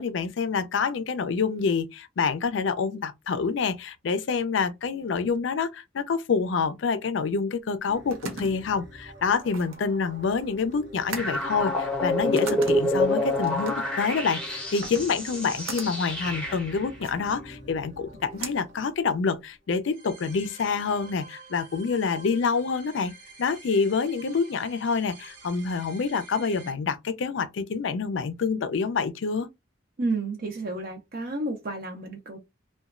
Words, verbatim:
thì bạn xem là có những cái nội dung gì bạn có thể là ôn tập thử nè, để xem là cái nội dung đó đó, nó có phù hợp với lại cái nội dung, cái cơ cấu của cuộc thi hay không. Đó, thì mình tin rằng với những cái bước nhỏ như vậy thôi và nó dễ thực hiện so với cái tình huống thực tế đó bạn, thì chính bản thân bạn khi mà hoàn thành từng cái bước nhỏ đó thì bạn cũng cảm thấy là có cái động lực để tiếp tục là đi xa hơn nè, và cũng như là đi lâu hơn đó bạn. Đó, thì với những cái bước nhỏ này thôi nè, hông h hổng biết là có bao giờ bạn đặt cái kế hoạch cho chính bản thân bạn tương tự giống vậy chưa? Ừm, thiệt sự là có một vài lần mình cũng